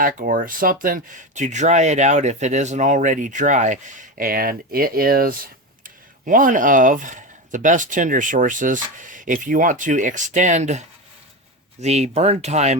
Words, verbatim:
or something to dry it out if it isn't already dry. And it is one of the best tinder sources if you want to extend the burn time